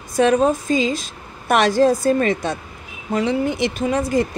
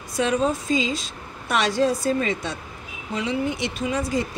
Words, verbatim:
सर्व फिश ताजे असे मिळतात, म्हणून मी इथूनच घेते.